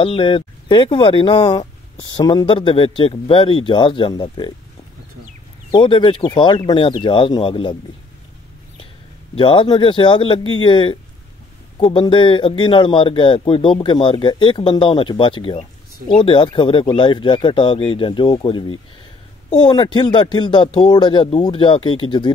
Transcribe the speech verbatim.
एक वारी ना समंदर दे विच एक बहरी जहाज जांदा पिया, ओहदे विच कोई फाल्ट बनिया तो जहाज नूं अग लग गई। जहाज नूं जैसे अग लगी है, कोई बंदे अग्गी नाल मर गए, कोई डुब के मर गया, एक बंदा उन्हां च बच गया। ओहदे हथ खबरे को लाइफ जैकेट आ गई जां जो कुछ भी, ओह उन्हें ठिलदा ठिलदा थोड़ा जिहा दूर जाके एक जजीरे